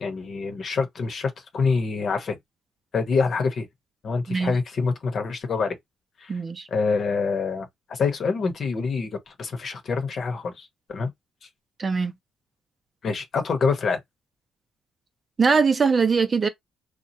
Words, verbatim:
يعني مش شرط مش شرط تكوني عارفاه. فدي احلى حاجه فيها، هو انت في حاجات ماشي. كتير ممكن ما تعرفيش تجاوب عليها. ماشي. أه هسألك سؤال وانت قولي لي اجابته، بس مفيش اختيارات، مفيش اي حاجه خالص، تمام؟ تمام. ماشي. اطول جبل في العالم؟ لا دي سهلة دي أكيد.